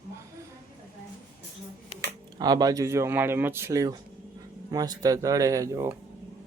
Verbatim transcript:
આ બાજુ જો અમારે મછલી મસ્ત તળે છે જો